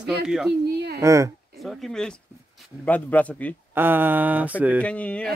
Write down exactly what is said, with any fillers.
Estou aqui, ó. É. Só aqui mesmo. Debaixo do braço aqui. Ah, sei. Pequenininha.